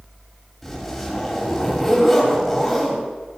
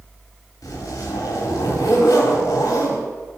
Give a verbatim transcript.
(no speech)